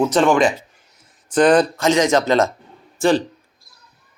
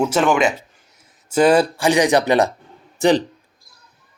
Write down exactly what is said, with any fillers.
चल बाबड्या, चल खाली जायचं आपल्याला, चल.